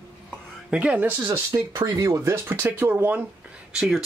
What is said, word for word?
Again, this is a sneak preview of this particular one. See, your